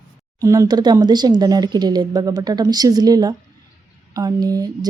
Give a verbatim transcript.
नंतर त्यामध्ये शेंगदाणे ॲड केलेले आहेत बघा. बटाटा मी शिजलेला आणि जे